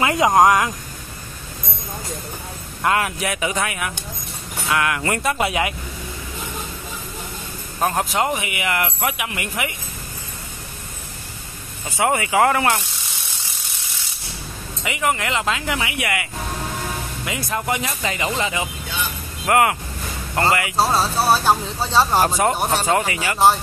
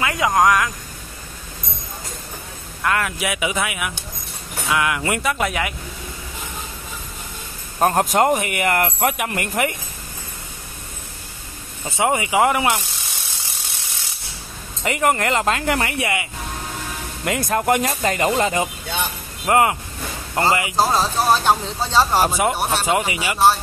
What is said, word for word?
Mấy giờ họ à? À về tự thay hả? À nguyên tắc là vậy. Còn hộp số thì có chăm miễn phí. Hộp số thì có đúng không? Ý có nghĩa là bán cái máy về miễn sao có nhớt đầy đủ là được. Dạ. Đúng không? Còn về hộp số, số ở trong thì có nhớt rồi. Hộp số, hộp số thì nhớt thôi.